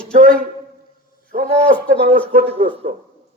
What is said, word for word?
নিশ্চয়ই সমস্ত মানুষ ক্ষতিগ্রস্ত।